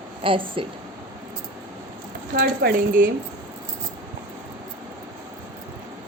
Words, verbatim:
Acid. Third पढ़ेंगे